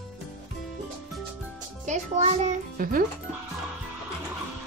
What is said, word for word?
Fish water. Mm-hmm.